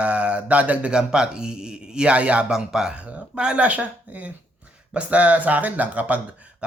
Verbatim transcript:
uh, dadagdagan pa at iyayabang pa. Bahala siya. Eh, basta sa akin lang kapag